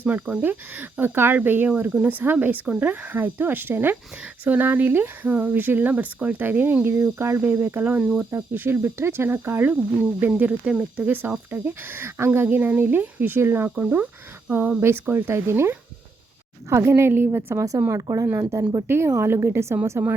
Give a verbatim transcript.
ಮಾಡ್ಕೊಂಡು ಕಾಳು ಬೇಯೋವರೆಗೂ ಸಹ ಬೇಯಿಸ್ಕೊಂಡ್ರೆ ಆಯಿತು ಅಷ್ಟೇ. ಸೊ ನಾನಿಲ್ಲಿ ವಿಷಿಲ್ನ ಬಡಿಸ್ಕೊಳ್ತಾ ಇದ್ದೀನಿ. ಹಿಂಗೆ ಇದು ಕಾಳು ಬೇಯಬೇಕಲ್ಲ, ಒಂದು ಮೂರು ನಾಲ್ಕು ವಿಷಿಲ್ ಬಿಟ್ಟರೆ ಚೆನ್ನಾಗಿ ಕಾಳು ಬೆಂದಿರುತ್ತೆ ಮೆತ್ತಗೆ ಸಾಫ್ಟಾಗಿ. ಹಂಗಾಗಿ ನಾನಿಲ್ಲಿ ವಿಷಿಲ್ನ ಹಾಕ್ಕೊಂಡು ಬೇಯಿಸ್ಕೊಳ್ತಾ ಇದ್ದೀನಿ. ಹಾಗೆಯೇ ಇಲ್ಲಿ ಇವತ್ತು ಸಮೋಸ ಮಾಡ್ಕೊಳ್ಳೋಣ ಅಂತ ಅಂದ್ಬಿಟ್ಟು ಆಲೂಗೆಡ್ಡೆ ಸಮೋಸ ಮಾಡಿ